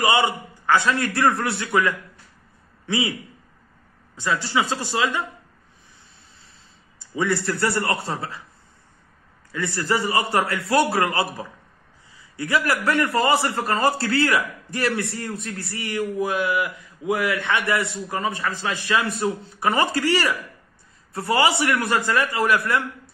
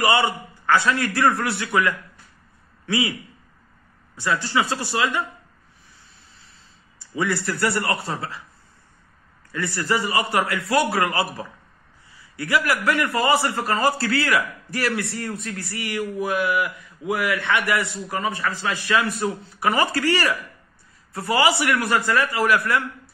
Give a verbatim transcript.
الارض عشان يديله الفلوس دي كلها؟ مين؟ ما سالتوش نفسكم السؤال ده؟ والاستفزاز الاكتر بقى، الاستفزاز الاكتر، الفجر الاكبر، يجيب لك بين الفواصل في قنوات كبيره، دي ام سي وسي بي سي و... والحدث وقناه مش عارف اسمها الشمس، وقنوات كبيره في فواصل المسلسلات او الافلام